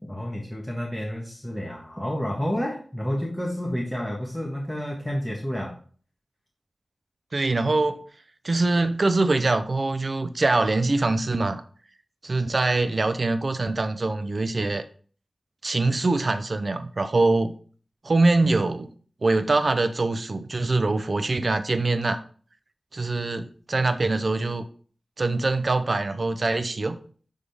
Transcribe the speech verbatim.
然后你就在那边认识了，然后呢，然后就各自回家了，不是那个 camp 结束了。对，然后就是各自回家了过后就加了联系方式嘛，就是在聊天的过程当中有一些情愫产生了，然后后面有我有到他的州属，就是柔佛去跟他见面啦，就是在那边的时候就真正告白，然后在一起哦。